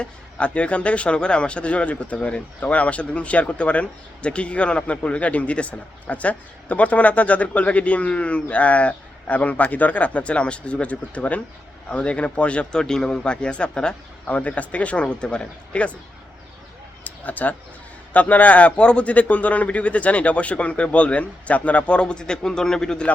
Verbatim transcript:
আপনি ওইখান থেকে সরো করে আমার সাথে যোগাযোগ করতে পারেন, তখন আমার সাথে একদম শেয়ার করতে পারেন যে কী কী কারণ আপনার কোল পাখিটা ডিম দিতেছে না। আচ্ছা, তো বর্তমানে আপনার যাদের কোল পাখি ডিম এবং পাখি দরকার আপনার চাইলে আমার সাথে যোগাযোগ করতে পারেন। আমাদের এখানে পর্যাপ্ত ডিম এবং পাখি আছে, আপনারা আমাদের কাছ থেকে সংগ্রহ করতে পারেন, ঠিক আছে। আচ্ছা, তো আপনারা পরবর্তীতে কোন ধরনের ভিডিও পেতে চান এটা অবশ্যই কমেন্ট করে বলবেন যে আপনারা পরবর্তীতে কোন ধরনের ভিডিও দিলে